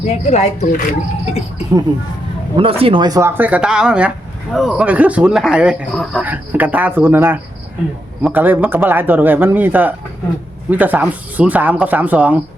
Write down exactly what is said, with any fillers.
เนี่ยก็หลายตัวเลยมันเอาซีนหอยสวกใส่กระตามั้ยเนี่ยมันก็คือศูนย์หายไปกระตาศูนย์นะนะมันก็เลยมันก็บ่หลายตัวเลยมันมีแต่มีแต่สามศูนย์สามกับสามสอง